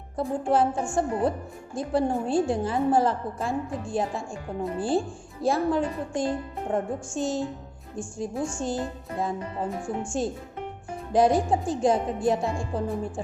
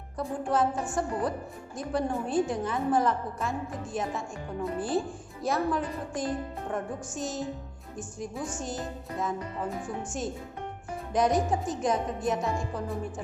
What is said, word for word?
Kebutuhan tersebut dipenuhi dengan melakukan kegiatan ekonomi yang meliputi produksi, distribusi, dan konsumsi. Dari ketiga kegiatan ekonomi tersebut,